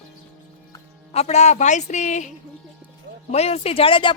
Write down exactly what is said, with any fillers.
આપણા ભાઈ શ્રી મયુરસિંહ જાડેજા